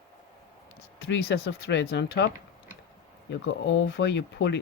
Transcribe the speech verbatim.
three sets of threads on top. You go over, you pull it